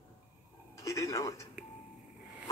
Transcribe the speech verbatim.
He didn't know it.